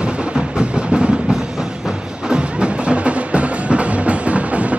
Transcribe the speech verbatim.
(no speech)